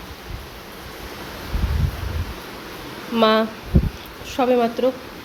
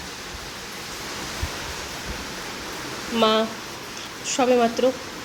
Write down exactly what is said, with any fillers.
মা সবে মাত্র